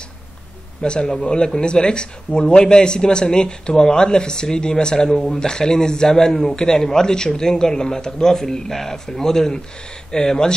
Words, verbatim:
مثلا لو بقول لك بالنسبه لاكس، والواي بقى يا سيدي مثلا ايه تبقى معادله في ثري دي مثلا ومدخلين الزمن وكده، يعني معادله شرودنجر لما هتاخدوها في في المودرن، معادله